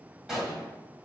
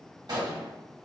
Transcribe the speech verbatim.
(no speech)